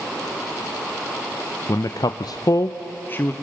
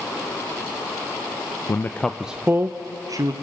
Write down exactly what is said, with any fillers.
When the cup is full, she would